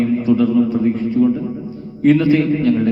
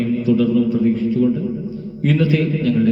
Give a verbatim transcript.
തുടർന്നും പ്രതീക്ഷിച്ചുകൊണ്ട് ഇന്നത്തെ ഞങ്ങളുടെ